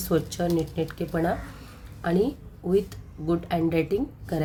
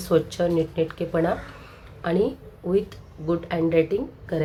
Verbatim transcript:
स्वच्छ नीटनेटकेपणा आणि विथ गुड हँडरायटिंग करायचं.